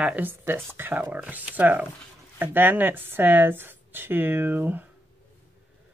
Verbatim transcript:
that is this color. So, and then it says to